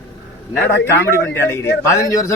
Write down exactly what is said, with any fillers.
என்னடா காமெடி பண்ணிட்டு அலைகிறீங்க? பதினஞ்சு வருஷம்